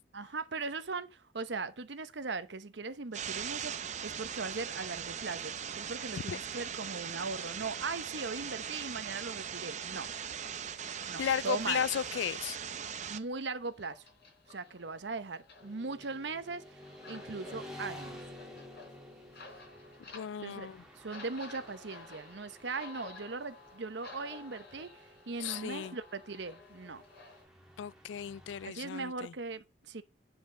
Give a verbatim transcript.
Ajá, pero esos son, o sea, tú tienes que saber que si quieres invertir en eso es porque va a ser a largo plazo, es porque lo tienes que ver como un ahorro. No, ay, sí, hoy invertí y mañana lo retiré. No, no, todo ¿Largo mal. plazo qué es? Muy largo plazo. O sea, que lo vas a dejar muchos meses, incluso años. Entonces, Mm, son de mucha paciencia. No es que, ay, no, yo lo, re- yo lo hoy invertí y en un mes sí, lo retiré. No. ok, Así es mejor interesante. que, sí.